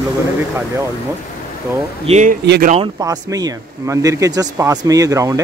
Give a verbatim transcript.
लोगों ने भी खा लिया ऑलमोस्ट। तो ये ये ग्राउंड पास में ही है, मंदिर के जस्ट पास में ये ग्राउंड है।